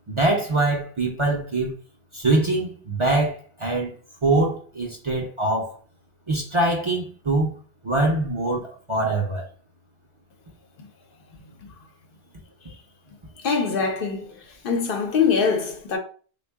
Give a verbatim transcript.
That's why people keep switching back and forth instead of striking to one mode forever. Exactly. And something else that